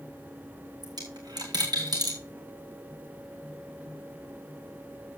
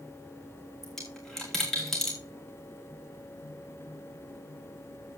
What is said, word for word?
(no speech)